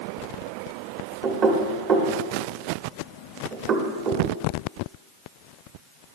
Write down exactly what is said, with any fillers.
(no speech)